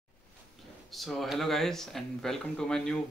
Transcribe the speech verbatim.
So hello guys and welcome to my new